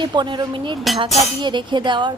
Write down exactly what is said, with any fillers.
পনেরো মিনিট ঢাকা দিয়ে রেখে দেওয়ার